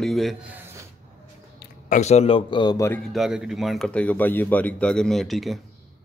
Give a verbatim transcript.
हुए अक्सर लोग बारीक धागे की डिमांड करते हैं कि भाई ये बारीक धागे में, ठीक है,